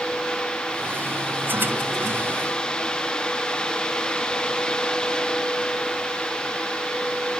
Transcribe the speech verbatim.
(no speech)